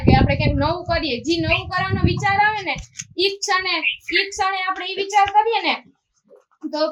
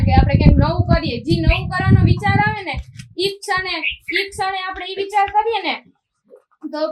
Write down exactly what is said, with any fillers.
કે આપણે કંઈક નવું કરીએ, જે નવું કરવાનો વિચાર આવે ને ઈ ક્ષણે ઈ ક્ષણે આપણે ઈ વિચાર કરીએ ને તો